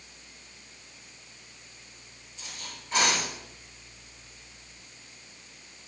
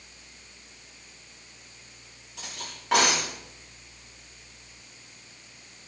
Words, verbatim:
(no speech)